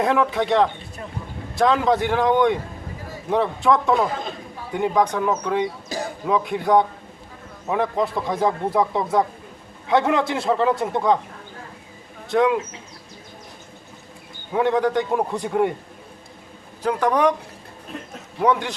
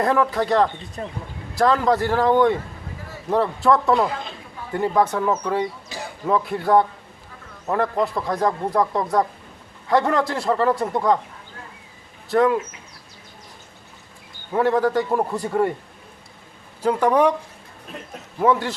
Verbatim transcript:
হেনত খাইকা জান বাজি না ওই নরক যত্ন তিনি বাক্সা নক করে নক খিরজাক অনেক কষ্ট খাইজাক বুজাক তকজাক হাইফুনা চিনি সরকারও जों তোখা जों মনে বাদে তাই কোনো খুশি করে जों তাবক মন্ত্রী